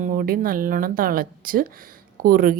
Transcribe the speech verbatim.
കൂടി നല്ലോണം തിളച്ച് കുറുകി